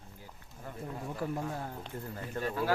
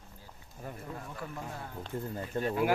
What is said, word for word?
open ಬಂದ